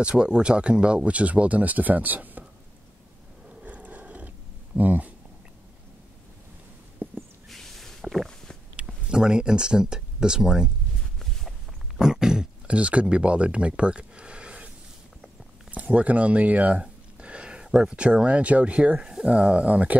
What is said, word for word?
That's what we're talking about, which is wilderness defense. Mm. I'm running instant this morning. I just couldn't be bothered to make perk. Working on the uh, Rifle Trail Ranch out here uh, on a